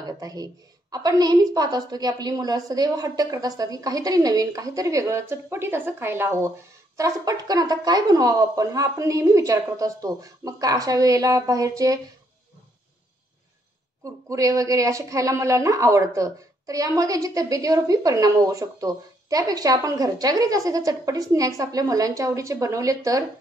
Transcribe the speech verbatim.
स्वागत आहे. आपण नेहमीच पाहत असतो की आपली मुलं सदैव हट्ट करत असतात की काहीतरी नवीन, काहीतरी वेगळं, चटपटीत असं खायला हवं. तर असं पटकन आता काय बनवावं आपण, हा आपण नेहमी विचार करत असतो. मग का अशा वेळेला बाहेरचे कुरकुरे वगैरे असे खायला मुलांना आवडतं. तर यामुळे त्यांची तब्येतीवरही परिणाम होऊ शकतो. त्यापेक्षा आपण घरच्या घरीच असे जर चटपटीत स्नॅक्स आपल्या मुलांच्या आवडीचे बनवले तर